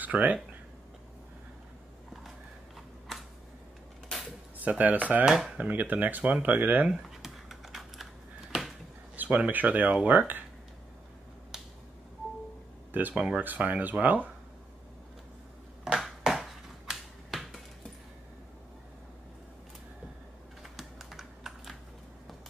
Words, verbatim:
Great. Set that aside. Let me get the next one, plug it in. Just want to make sure they all work. This one works fine as well.